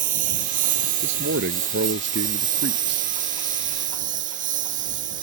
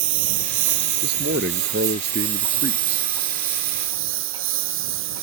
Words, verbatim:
This morning, Carlos gave me the creeps.